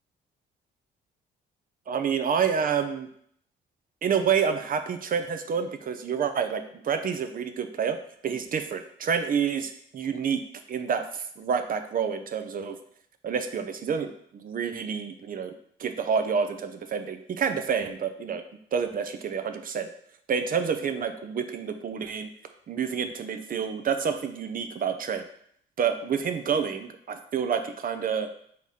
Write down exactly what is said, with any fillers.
I mean, I am in a way I'm happy Trent has gone because you're right. Like Bradley's a really good player, but he's different. Trent is unique in that right back role in terms of. And let's be honest, he doesn't really, you know, give the hard yards in terms of defending. He can defend, but you know, doesn't actually give it one hundred percent. But in terms of him like whipping the ball in, moving into midfield, that's something unique about Trent. But with him going, I feel like it kind of